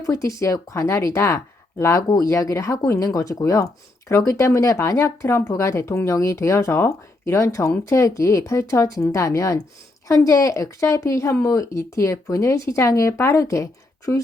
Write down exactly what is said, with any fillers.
에프티씨의 관할이다 라고 이야기를 하고 있는 것이고요. 그렇기 때문에 만약 트럼프가 대통령이 되어서 이런 정책이 펼쳐진다면 현재 엑스알피 현무 이티에프는 시장에 빠르게